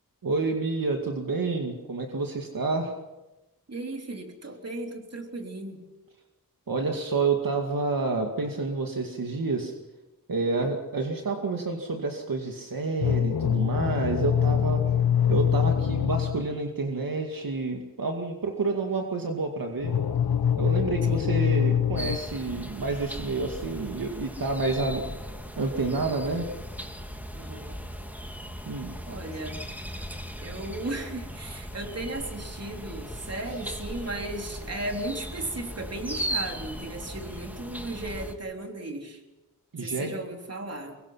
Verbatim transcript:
Oi, Bia, tudo bem? Como é que você está? E aí, Felipe, tô bem, tô tranquilinho. Olha só, eu estava pensando em você esses dias. É, a, a gente estava conversando sobre essas coisas de série e tudo mais. Eu estava eu tava aqui vasculhando a internet, algum, procurando alguma coisa boa para ver. Eu lembrei que você conhece mais desse meio assim e, e tá mais a- antenada, né? Hum. Olha, eu eu tenho assistido série, sim, mas é muito específico, é bem nichado. Eu tenho assistido muito G L tailandês. Não sei se você já ouviu Gé- falar.